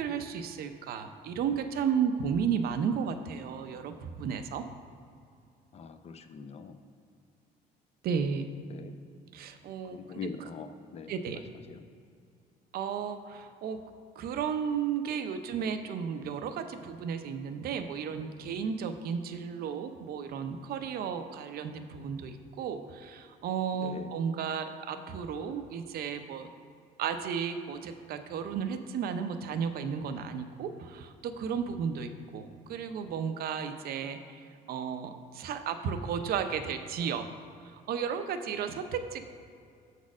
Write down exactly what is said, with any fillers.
할 수 있을까? 이런 게 참 고민이 많은 것 같아요, 여러 부분에서. 아 그러시군요. 네. 네. 어 그 근데 고민 그 어 네. 네네. 말씀하세요. 어 어 그런 게 요즘에 좀 여러 가지 부분에서 있는데 뭐 이런 개인적인 진로 뭐 이런 커리어 관련된 부분도 있고 어 네. 뭔가 앞으로 이제 뭐 아직 뭐 제가 결혼을 했지만은 뭐 자녀가 있는 건 아니고 또 그런 부분도 있고 그리고 뭔가 이제 어 사 앞으로 거주하게 될 지역 어 여러 가지 이런 선택지